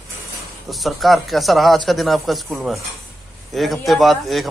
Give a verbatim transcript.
तो सरकार कैसा रहा आज का दिन आपका स्कूल में? एक हफ्ते बाद एक